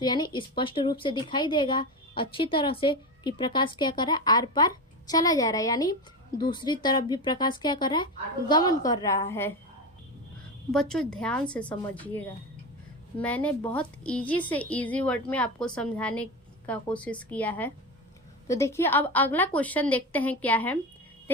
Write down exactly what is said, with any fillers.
तो यानी स्पष्ट रूप से दिखाई देगा अच्छी तरह से कि प्रकाश क्या कर रहा है, आर पार चला जा रहा है, यानी दूसरी तरफ भी प्रकाश क्या कर रहा है, गमन कर रहा है। बच्चों ध्यान से समझिएगा, मैंने बहुत इजी से इजी वर्ड में आपको समझाने का कोशिश किया है। तो देखिए अब अगला क्वेश्चन देखते हैं क्या है।